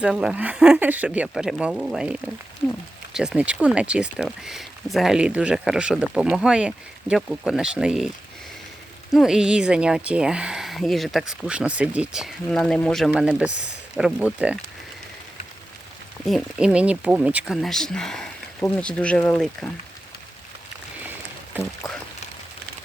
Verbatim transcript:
щоб я перемолола і ну, чесничку начистила. Взагалі дуже хорошо допомагає. Дякую, звісно, їй. Ну і їй заняття. Їй же так скучно сидіти. Вона не може в мене без роботи. І, і мені поміч, звісно. Поміч дуже велика. Так.